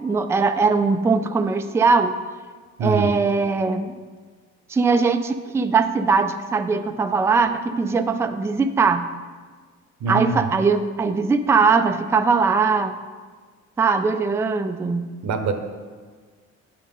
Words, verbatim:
no, era, era um ponto comercial, uhum. é, tinha gente que, da cidade que sabia que eu estava lá, que pedia para visitar. Uhum. Aí, aí, eu, aí visitava, ficava lá, sabe, olhando. Babando.